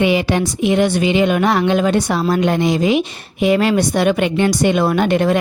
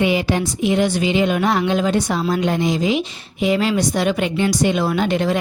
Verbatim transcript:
క్రియేటన్స్. ఈరోజు వీడియోలోన అంగన్వాడీ సామాన్లు అనేవి ఏమేమి ఇస్తారు, ప్రెగ్నెన్సీలోన డెలివరీ